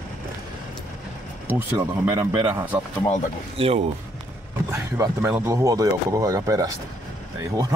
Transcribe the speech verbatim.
bussilla tuohon meidän perähän sattumalta. Kun... Joo. Hyvä, että meillä on tullut huoltojoukko koko ajan perästä. Ei huono